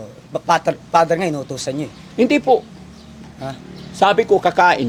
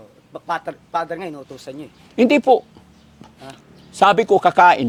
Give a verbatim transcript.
Father, father nga, inutusan nyo eh. Hindi po. Ha? Sabi ko, kakain.